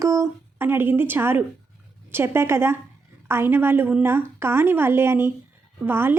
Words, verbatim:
కు అని అడిగింది చారు. చెప్పా కదా, అయిన వాళ్ళు ఉన్నా కాని వాళ్ళే అని. వాళ్ళే